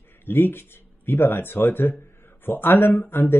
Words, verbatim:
liegt, wie bereits heute, vor allem an